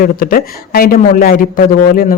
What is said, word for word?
എടുത്തിട്ട് അതിൻ്റെ മുകളിൽ അരിപ്പ് അതുപോലെ ഒന്ന്